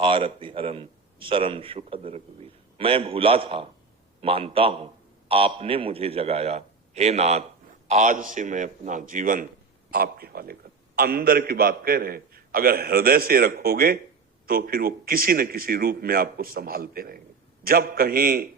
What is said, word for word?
आरती हरन शरण सुखद रघुवीर। मैं भूला था, मानता हूं आपने मुझे जगाया, हे नाथ आज से मैं अपना जीवन आपके हवाले कर। अंदर की बात कह रहे हैं, अगर हृदय से रखोगे तो फिर वो किसी न किसी रूप में आपको संभालते रहेंगे। जब कहीं